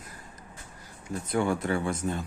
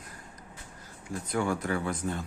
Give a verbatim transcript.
Для цього треба зняти.